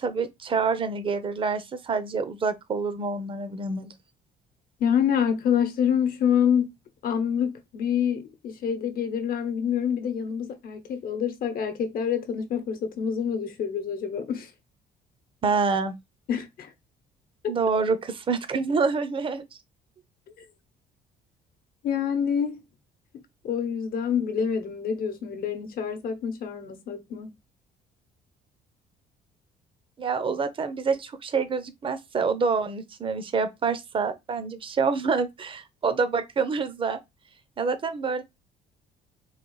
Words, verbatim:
Tabii çağır, hani gelirlerse, sadece uzak olur mu onlara bilemedim. Yani arkadaşlarım şu an anlık bir şeyde gelirler mi bilmiyorum. Bir de yanımıza erkek alırsak erkeklerle tanışma fırsatımızı mı düşürürüz acaba? Ha, doğru, kısmet kazanabilir. Yani o yüzden bilemedim. Ne diyorsun? Birilerini çağırsak mı çağırmasak mı? Ya o zaten bize çok şey gözükmezse, o da onun için hani şey yaparsa bence bir şey olmaz. O da bakınırsa. Ya zaten böyle